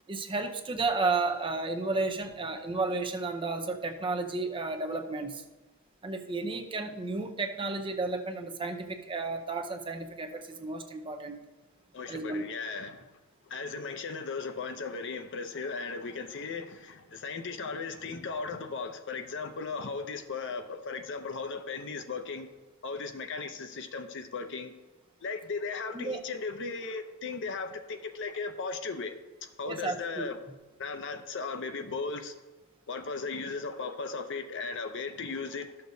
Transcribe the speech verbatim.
This helps to the uh, uh, innovation, uh, innovation and also technology uh, developments. And if any can new technology development and scientific uh, thoughts and scientific efforts is most important. That Most is important, one. yeah. As you mentioned, those points are very impressive, and we can see the scientists always think out of the box. For example, uh, how this, uh, for example, how the pen is working, how this mechanics systems is working. Like they, they have to Yeah. each and everything they have to think it like a positive way. How Yes, does the absolutely. uh, nuts or maybe bowls? What was the uses of purpose of it, and uh, where to use it?